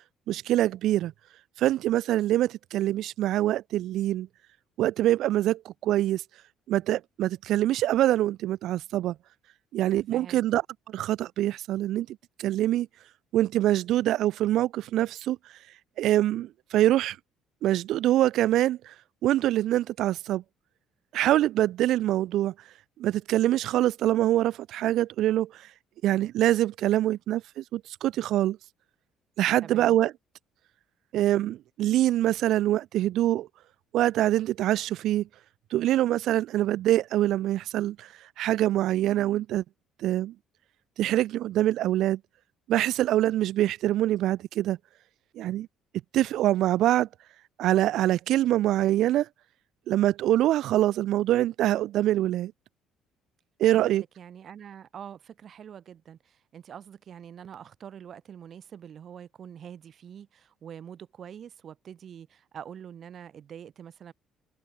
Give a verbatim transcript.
مشكلة كبيرة. فأنتِ مثلًا ليه ما تتكلميش معاه وقت اللين، وقت ما يبقى مزاجكم كويس، ما ت ما تتكلميش أبدًا وأنتِ متعصبة. يعني ممكن ده فهمتِك. أكبر خطأ بيحصل، إن أنتِ بتتكلمي وأنتِ مشدودة أو في الموقف نفسه، آمم، فيروح مشدود هو كمان وأنتم الاتنين تتعصبوا. حاولي تبدّلي الموضوع، ما تتكلميش خالص طالما هو رفض حاجة تقولي له يعني لازم كلامه يتنفّذ وتسكتي خالص، لحد بقى تمام. وقت آمم، لين مثلًا، وقت هدوء، وقت قاعدين تتعشوا فيه، تقولي له مثلًا أنا باتضايق أوي لمّا يحصل حاجة معيّنة وأنت ت تحرجني قدّام الأولاد، باحس الأولاد مش بيحترموني بعد كده. يعني اتفقوا مع بعض على على كلمة معيّنة لمّا تقولوها خلاص الموضوع انتهى قدّام الولاد. إيه فهمتِك، رأيك؟ يعني أنا آه، فكرة حلوة جدًا. أنتِ قصدِك يعني إن أنا أختار الوقت المناسب اللي هو يكون هادي فيه وموده كويس، وابتدي أقول له إن أنا اتضايقت مثلًا